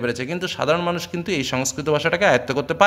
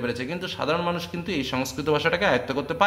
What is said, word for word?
পেরেছে, কিন্তু সাধারণ মানুষ কিন্তু এই সংস্কৃত ভাষাটাকে আয়ত্ত করতে পারে।